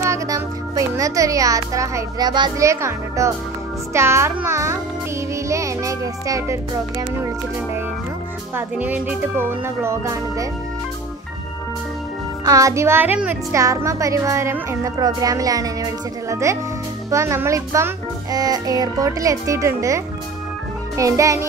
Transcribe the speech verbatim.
സ്വാഗതം. അപ്പോൾ ഇന്നത്തെ ഒരു യാത്ര ഹൈദരാബാദിലേക്കാണ് കേട്ടോ. സ്റ്റാർ മാ ടി വിയിൽ എന്നെ ഗസ്റ്റായിട്ട് ഒരു പ്രോഗ്രാമിന് വിളിച്ചിട്ടുണ്ടായിരുന്നു. അപ്പോൾ അതിന് വേണ്ടിയിട്ട് പോകുന്ന വ്ളോഗാണിത്. ആദിവാരം വിത്ത് സ്റ്റാർ മാ പരിവാരം എന്ന പ്രോഗ്രാമിലാണ് എന്നെ വിളിച്ചിട്ടുള്ളത്. അപ്പോൾ നമ്മളിപ്പം എയർപോർട്ടിൽ എത്തിയിട്ടുണ്ട്. എൻ്റെ അനി